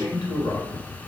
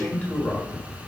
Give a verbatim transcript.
Into a rock.